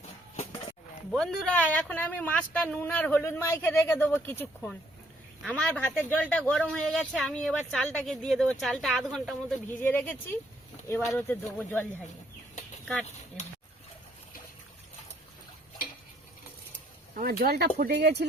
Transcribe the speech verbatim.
বন্ধুরা এখন আমি মাছটা নুন আর হলুদ মাইখে রেখে দেবো কিছুক্ষণ। আমার ভাতের জলটা গরম হয়ে গেছে, আমি এবার চালটাকে দিয়ে দেবো। চালটা আধ ঘন্টার মতো ভিজিয়ে রেখেছি, এবার ওতে দেবো জল ঝারিয়ে। কাট, আমার জলটা ফুটে গেছিল।